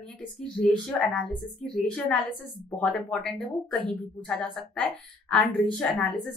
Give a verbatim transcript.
किसकी ratio analysis की। Ratio analysis बहुत इंपॉर्टेंट है, वो कहीं भी पूछा जा सकता है। And ratio analysis